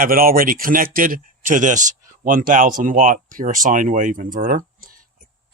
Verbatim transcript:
have it already connected to this one thousand watt pure sine wave inverter.